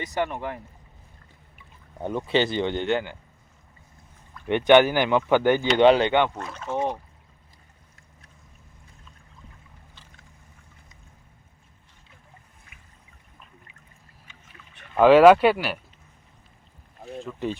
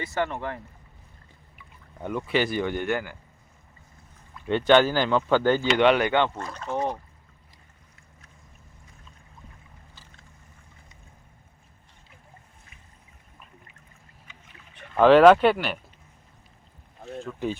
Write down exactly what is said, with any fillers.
પૈસાનો કાંઈ નહીં. આ લુખેસીઓ જે છે ને વેચાતી નહીં, મફત દઈ દઈએ તો હાલે કાં ફૂલ. ઓ હવે રાખે જ ને છૂટી